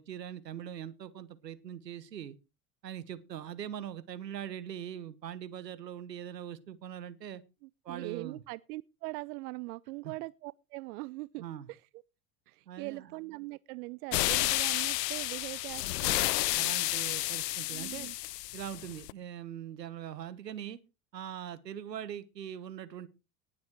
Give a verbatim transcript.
వచ్చి రాని తమిళం ఎంతో కొంత ప్రయత్నం చేసి ఆయనకి చెప్తాం. అదే మనం ఒక తమిళనాడెళ్ళి పాండీ బజార్‌లో ఉండి ఏదైనా వస్తువు కొనాలంటే వాడు ఏమి పట్టించుకోడసలు మన మొఖం కూడా చూడడేమో. ఆ! అదే ఎళ్ళిపోండి అమ్మ ఇక్కడి నుంచి అర్జెంట్‌గా అన్నట్టు బిహేవ్ చేస్తారా? అలాంటి పరిస్థితి ఉంటుంది. అంటే హ్మ్. ఇలా ఉంటుంది. హ్మ్. జనరల్‌గా అందుకని ఆహ్, తెలుగువాడికి ఉన్నటువంటి